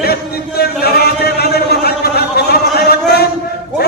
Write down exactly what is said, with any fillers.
নেতৃত্বের যারা আছে তাদের মাথায় মাথায় কথা মাথায় রাখবেন।